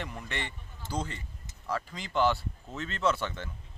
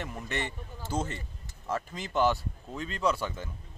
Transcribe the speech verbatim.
मुंडे दो ही अठवीं पास कोई भी भर सकता है।